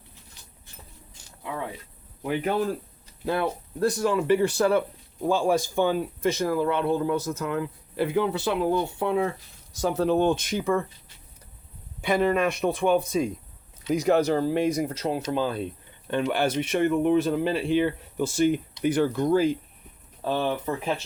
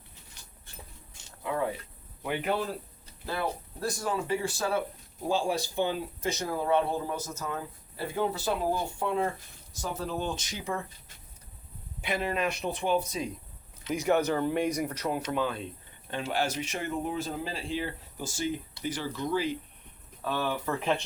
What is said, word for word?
Alright, when you're going, now, this is on a bigger setup, a lot less fun fishing in the rod holder most of the time. If you're going for something a little funner, something a little cheaper, Penn International twelve T. These guys are amazing for trolling for mahi. And as we show you the lures in a minute here, you'll see these are great uh, for catching